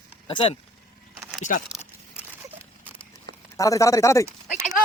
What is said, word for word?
দেখছেন স্টার্ট তাড়াতাড়ি তাড়াতাড়ি তাড়াতাড়ি